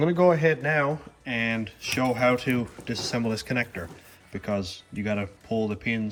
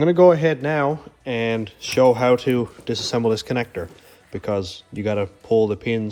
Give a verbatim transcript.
I'm going to go ahead now and show how to disassemble this connector, because you got to pull the pins